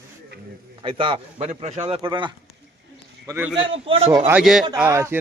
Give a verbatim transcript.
ಆಯ್ತಾ? ಬನ್ನಿ ಪ್ರಸಾದ ಕೊಡೋಣ. ಸೊ ಹಾಗೆ